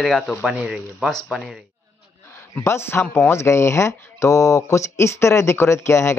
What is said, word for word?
तो बने रहिए, बस बने रहिए। बस हम पहुंच गए हैं, तो कुछ इस तरह डेकोरेट किया है।